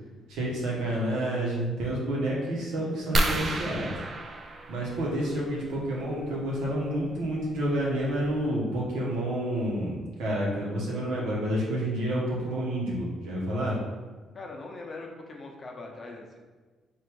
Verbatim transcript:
Cheio de sacanagem. Tem uns bonecos que são, que são diferenciados. Mas, pô, desse jogo de Pokémon, o que eu gostava muito, muito de jogar mesmo era o Pokémon. Caraca, você não vai agora, mas acho que hoje em dia é o Pokémon Índigo. Já ouviu falar? Cara, eu não lembro, era que o Pokémon ficava atrás assim.